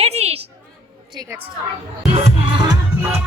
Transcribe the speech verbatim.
ঠিক আছে।